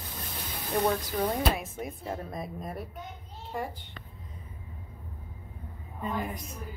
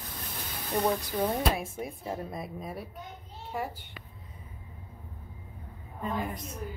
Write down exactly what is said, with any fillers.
It works really nicely. It's got a magnetic catch. And there's